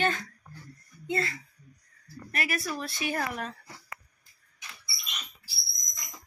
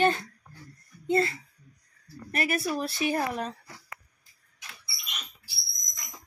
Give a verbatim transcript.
呀呀，那个是我洗好了。